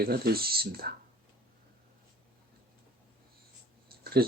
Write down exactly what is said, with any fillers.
될 수 있습니다. 그래서